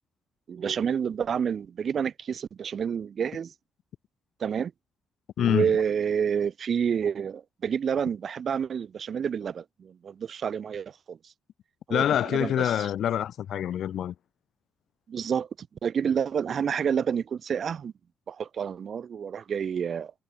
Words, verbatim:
البشاميل اللي بعمل بجيب انا الكيس البشاميل جاهز، تمام. امم وفي بجيب لبن، بحب اعمل البشاميل باللبن، ما بضيفش عليه ميه خالص، لا هو لا كده لبن كده بس. اللبن احسن حاجه من غير ميه. بالظبط، بجيب اللبن، اهم حاجه اللبن يكون ساقع، بحطه على النار واروح جاي